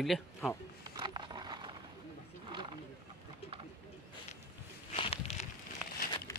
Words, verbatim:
हाँ